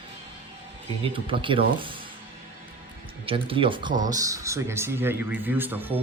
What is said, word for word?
Okay, you need to pluck it off. Gently, of course. So you can see here, it reveals the whole